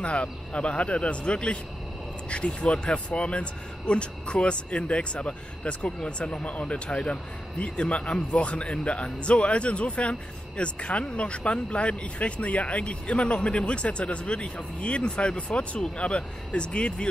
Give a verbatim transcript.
haben. Aber hat er das wirklich? Stichwort Performance und Kursindex, aber das gucken wir uns dann nochmal en Detail dann wie immer am Wochenende an. So, also insofern, es kann noch spannend bleiben. Ich rechne ja eigentlich immer noch mit dem Rücksetzer, das würde ich auf jeden Fall bevorzugen, aber es geht wie